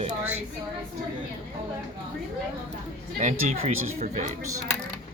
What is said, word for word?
Sorry, sorry. And decreases for vapes.